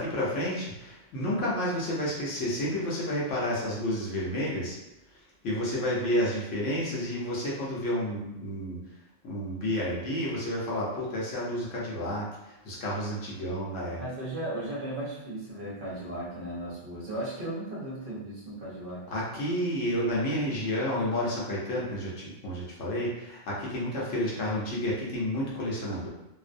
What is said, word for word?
Daqui para frente, nunca mais você vai esquecer. Sempre você vai reparar essas luzes vermelhas e você vai ver as diferenças. E você, quando vê um, um, um B R D, você vai falar, puta, essa é a luz do Cadillac, dos carros antigão na época. Mas hoje é, hoje é bem mais difícil ver Cadillac, né, nas ruas. Eu acho que eu nunca devo ter visto um Cadillac. Aqui, eu, na minha região, eu moro em São Caetano, como eu já te, como eu já te falei, aqui tem muita feira de carro antigo e aqui tem muito colecionador.